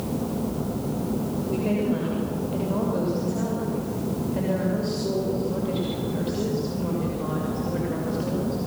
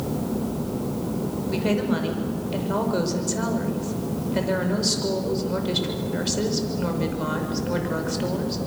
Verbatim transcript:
We pay the money, and it all goes in salaries. And there are no schools, nor district nurses, nor midwives, nor drugstores,